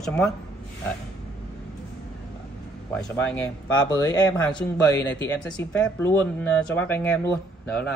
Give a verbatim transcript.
Smart. Đấy. Quay cho ba anh em. Và với em hàng trưng bày này thì em sẽ xin phép luôn cho bác anh em luôn. Đó là